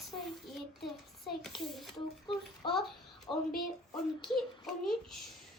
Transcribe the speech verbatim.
yedi, sekiz, dokuz, on, on bir, on iki, on üç,